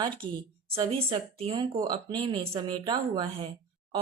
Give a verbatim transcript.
की सभी शक्तियों को अपने में समेटा हुआ है